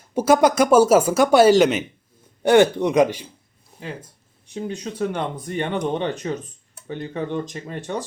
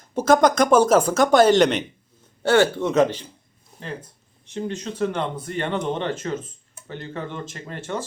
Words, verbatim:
Bu kapak kapalı kalsın. Kapağı ellemeyin. Evet Uğur kardeşim. Evet. Şimdi şu tırnağımızı yana doğru açıyoruz. Böyle yukarı doğru çekmeye çalış.